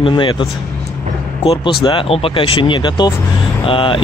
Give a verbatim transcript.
Именно этот корпус, да, он пока еще не готов.